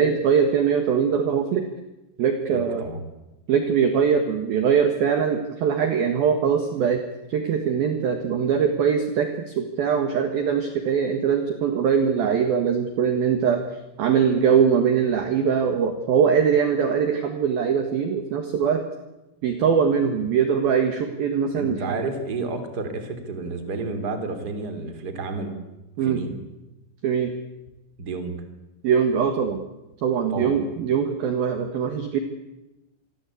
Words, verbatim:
اتغير كده مية وتمانين درجه. هو فليك فليك فليك بيغير بيغير فعلا كل حاجه. يعني هو خلاص بقت فكره ان انت تبقى مدرب كويس وتاكتكس وبتاع ومش عارف ايه، ده مش كفايه. انت لازم تكون قريب من اللعيبه، لازم تكون ان انت عامل جو ما بين اللعيبه، فهو قادر يعمل ده وقادر يحبب اللعيبه فيه، وفي نفس الوقت بيطور منهم، بيقدر بقى يشوف ايه مثلا. انت عارف ايه اكتر افكت بالنسبه لي من بعد رافينيا اللي فليك عمله في مين؟ في مين؟ ديونج. ديونج اه طبعا طبعا ديونج ديونج كان كان وحش جدا